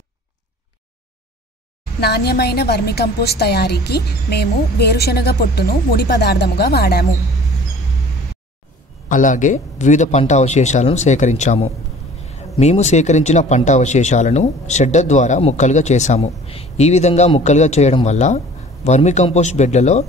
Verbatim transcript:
నాణ్యమైన వర్మి కంపోస్ట్ తయారీకి మేము వేరుశనగ పొట్టును ముడి పదార్థముగా వాడాము. అలాగే వివిధ పంట అవశేషాలను సేకరించాము. మేము సేకరించిన పంట అవశేషాలను షెడ్డర్ ద్వారా ముక్కలుగా చేశాము. ఈ విధంగా ముక్కలుగా చేయడం వల్ల వర్మి కంపోస్ట్ బెడ్లలో